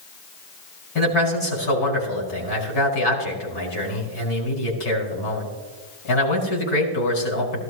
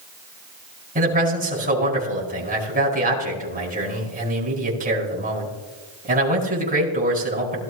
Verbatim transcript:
In the presence of so wonderful a thing, I forgot the object of my journey and the immediate care of the moment, and I went through the great doors that opened